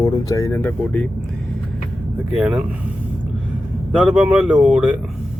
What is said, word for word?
ലോഡും ചൈനൻ്റെ കൊടിയും ഇതൊക്കെയാണ്. ഇതാണ് ഇപ്പോൾ നമ്മളെ ലോഡ്.